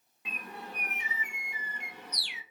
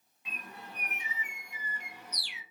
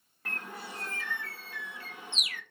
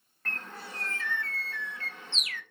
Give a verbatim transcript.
(no speech)